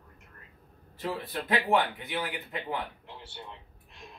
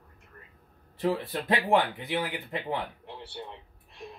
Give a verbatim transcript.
Two. So pick one, because you only get to pick one. Okay, so like king